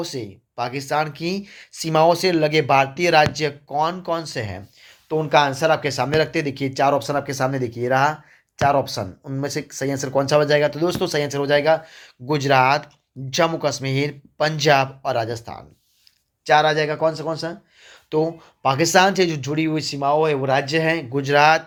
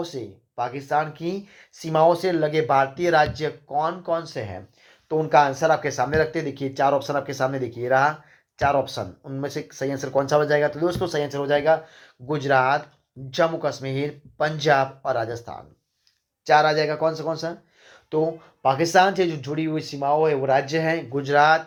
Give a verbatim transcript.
से पाकिस्तान की सीमाओं से लगे भारतीय राज्य कौन कौन से हैं? तो उनका आंसर आपके सामने रखते हैं। देखिए चार ऑप्शन आपके सामने, देखिए रहा चार ऑप्शन, उनमें से सही आंसर कौन सा हो जाएगा? तो दोस्तों सही आंसर हो जाएगा गुजरात, जम्मू कश्मीर, पंजाब और राजस्थान। चार आ जाएगा, कौन सा कौन सा? तो पाकिस्तान से जो जुड़ी हुई सीमाओं है वो राज्य हैं गुजरात,